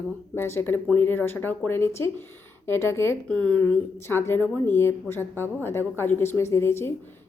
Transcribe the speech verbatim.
ব্যাস এখানে পনিরের রসাটাও করে নিচ্ছি, এটাকে ছাঁতলে নেবো, নিয়ে প্রসাদ পাবো। আর দেখো কাজু কিশমিশ দিয়ে দিয়েছি,